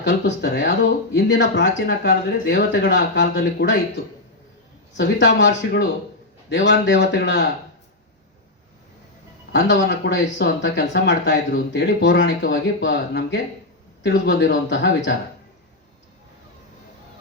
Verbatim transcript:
ಕಲ್ಪಿಸ್ತಾರೆ. ಅದು ಇಂದಿನ ಪ್ರಾಚೀನ ಕಾಲದಲ್ಲಿ ದೇವತೆಗಳ ಕಾಲದಲ್ಲಿ ಕೂಡ ಇತ್ತು. ಸವಿತಾ ಮಹರ್ಷಿಗಳು ದೇವಾನ್ ದೇವತೆಗಳ ಅಂದವನ್ನು ಕೂಡ ಹೆಚ್ಚಿಸುವಂತ ಕೆಲಸ ಮಾಡ್ತಾ ಇದ್ರು ಅಂತೇಳಿ ಪೌರಾಣಿಕವಾಗಿ ಪ ನಮ್ಗೆ ತಿಳಿದು ಬಂದಿರುವಂತಹ ವಿಚಾರ.